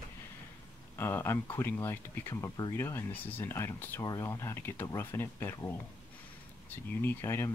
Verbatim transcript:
Uh, I'm quitting life to become a burrito, and this is an item tutorial on how to get the Roughin' It bedroll. It's a unique item